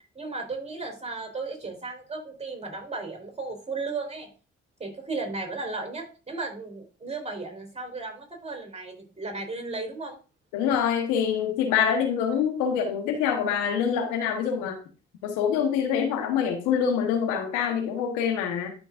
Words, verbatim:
Nhưng mà tôi nghĩ là s tôi sẽ chuyển sang các công ty mà đóng bảo hiểm không được full lương ấy, thì có khi lần này vẫn là lợi nhất. Nếu mà, ừm, lương bảo hiểm lần sau tôi đóng nó thấp hơn lần này thì lần này tôi nên lấy, đúng không? Đúng rồi, thì thì bà đã định hướng công việc tiếp theo của bà lương lậu thế nào? Ví dụ mà một số cái công ty tôi thấy họ đóng bảo hiểm full lương mà lương của bà cao thì cũng ok mà.